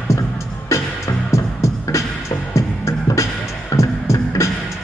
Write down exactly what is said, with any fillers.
(no speech)